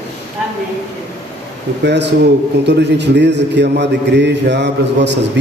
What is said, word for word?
Amém. Eu peço com toda gentileza que a amada igreja abra as vossas Bíblias.